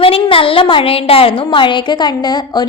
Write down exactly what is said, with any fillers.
Evening നല്ല മഴയുണ്ടായിരുന്നു. മഴയൊക്കെ കണ്ട് ഒരു